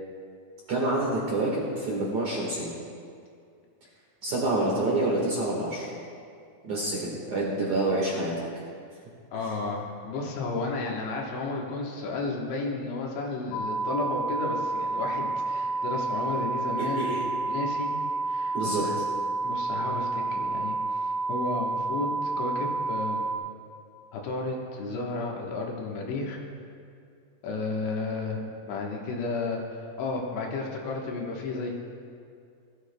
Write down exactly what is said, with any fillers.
كم عدد الكواكب في المجموعة الشمسية؟ سبعة ولا تمانية ولا تسعة ولا عشرة؟ بس كده، عد بقى وعيش حياتك. اه بص، هو انا يعني انا عارف ان هو ممكن يكون السؤال باين ان هو سهل للطلبة وكده، بس يعني واحد درس معلومة زي دي زمان ناسي. بس ه- بالظبط. بص هحاول افتكر يعني. هو المفروض كواكب آه، عطارد، الزهرة، الأرض، المريخ. آه بعد كده اه بعد كده افتكرت بيبقى فيه زي